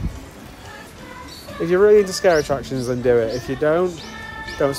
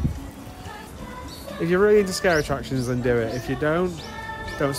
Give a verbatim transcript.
If you're really into scare attractions, then do it. If you don't, don't